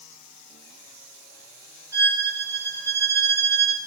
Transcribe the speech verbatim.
(no speech)